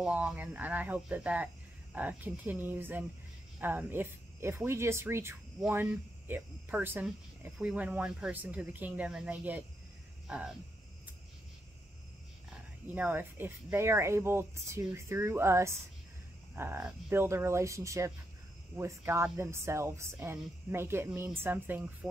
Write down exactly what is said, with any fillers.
along, and, and I hope that that uh, continues. And um, if if we just reach one person, if we win one person to the kingdom and they get, um, uh, you know, if, if they are able to, through us, uh, build a relationship with God themselves and make it mean something for